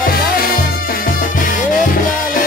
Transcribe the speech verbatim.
(no speech)